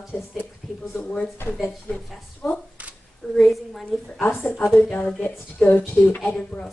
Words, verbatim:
Autistic People's Awards Convention and Festival. We're raising money for us and other delegates to go to Edinburgh